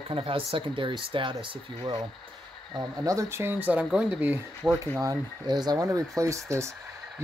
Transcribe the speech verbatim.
kind of has secondary status, if you will. Um, another change that I'm going to be working on is I want to replace this